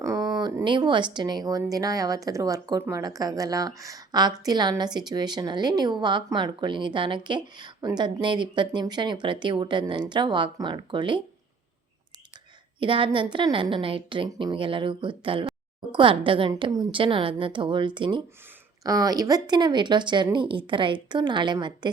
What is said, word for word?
ನೀವು ಅಷ್ಟೇ, ಈಗ ಒಂದಿನ ಯಾವತ್ತಾದರೂ ವರ್ಕೌಟ್ ಮಾಡೋಕ್ಕಾಗಲ್ಲ, ಆಗ್ತಿಲ್ಲ ಅನ್ನೋ ಸಿಚುವೇಷನಲ್ಲಿ ನೀವು ವಾಕ್ ಮಾಡ್ಕೊಳ್ಳಿ. ನಿಧಾನಕ್ಕೆ ಒಂದು ಹದಿನೈದು ಇಪ್ಪತ್ತು ನಿಮಿಷ ನೀವು ಪ್ರತಿ ಊಟದ ನಂತರ ವಾಕ್ ಮಾಡ್ಕೊಳ್ಳಿ. ಇದಾದ ನಂತರ ನನ್ನ ನೈಟ್ ಡ್ರಿಂಕ್ ನಿಮಗೆಲ್ಲರಿಗೂ ಗೊತ್ತಲ್ವ, ಅದಕ್ಕೂ ಅರ್ಧ ಗಂಟೆ ಮುಂಚೆ ನಾನು ಅದನ್ನ ತೊಗೊಳ್ತೀನಿ. ಇವತ್ತಿನ ವೆಯ್ಟ್ ಲಾಸ್ ಜರ್ನಿ ಈ ಥರ ಇತ್ತು. ನಾಳೆ ಮತ್ತೆ